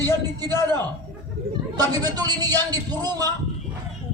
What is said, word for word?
Yandi tidak ada. Tapi betul ini Yandi Puruma.